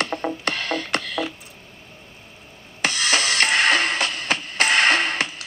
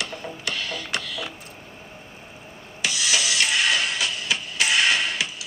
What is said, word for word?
(no speech)